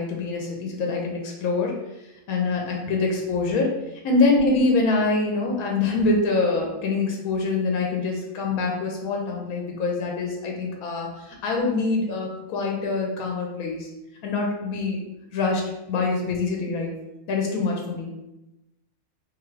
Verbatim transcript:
to be in a city so that I can explore and uh, I get exposure. And then maybe when I, you know, I'm done with uh, getting exposure, and then I can just come back to a small town life, because that is, I think, uh, I would need a quieter, calmer place and not be rushed by this busy city life. That is too much for me.